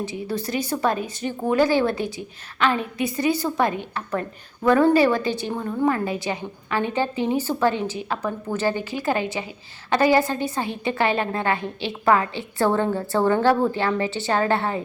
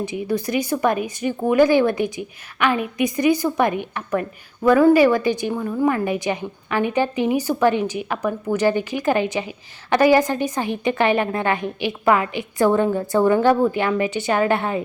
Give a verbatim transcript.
दुसरी सुपारी श्री कुलदेवतेची आणि तिसरी सुपारी आपण वरुण देवतेची म्हणून मांडायची आहे आणि त्या तिन्ही सुपारींची आपण पूजा देखील करायची आहे। आता यासाठी साहित्य काय लागणार आहे, एक पाट, एक चौरंग, चौरंगाभोवती आंब्याचे चार डहाळे,